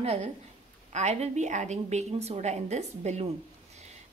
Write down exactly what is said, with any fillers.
I will be adding baking soda in this balloon.